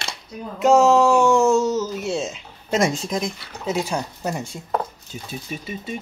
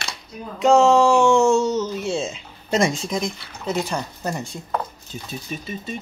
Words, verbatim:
Go! Yeah. Bên này xí, Teddy. Teddy try. Bên này xí.